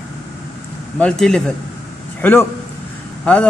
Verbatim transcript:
مالتي ليفل. حلو. هذا